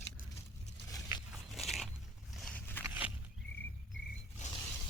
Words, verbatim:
(no speech)